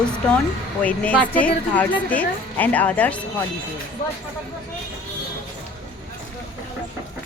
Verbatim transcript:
Closed on Wednesday, Thursday and others holidays.